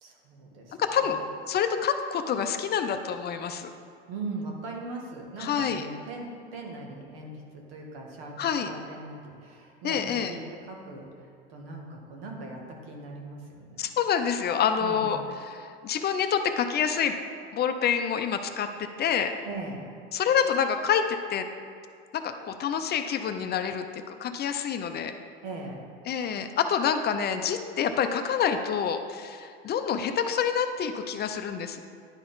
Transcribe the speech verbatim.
なんか多分、それと書くことが好きなんだと思います。うん、分かります。なんかはい。あの、ペンペンなり鉛筆というか、シャーはい。シャーペンなり、ええね、ノええ。リで書くとなんかこう、なんかやった気になりますよね。そうなんですよ。あの、うん。自分にとって書きやすいボールペンを今使ってて、ええ。それだとなんか書いてて、なんかこう楽しい気分になれるっていうか、書きやすいので。ええ。ええ、あとなんかね、字ってやっぱり書かないと、どんどん下手くそになっていく気がするんです。